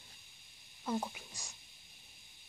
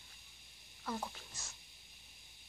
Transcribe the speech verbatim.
Ang ko, please.